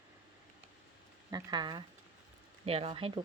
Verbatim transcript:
นะคะเดี๋ยวเราให้ดู